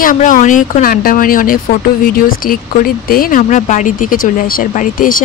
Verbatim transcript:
আমরা অনেকক্ষণ আড্ডা মারি, অনেক ফটো ভিডিওস ক্লিক করি, দেন আমরা বাড়ির দিকে চলে আসি। আর বাড়িতে এসে